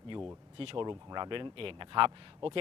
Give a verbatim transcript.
อยู่ที่โชว์รูมของเราด้วยนั่นเองนะครับโอเค